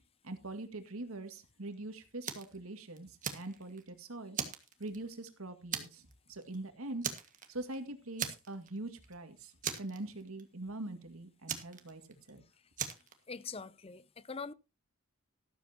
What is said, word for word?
And polluted rivers reduce fish populations, and polluted soil reduces crop yields. So, in the end, society pays a huge price financially, environmentally, and health wise itself. Exactly. Economic